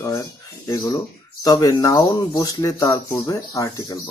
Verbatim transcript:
এগুলো, তবে নাউন বসলে তার পূর্বে আর্টিকেল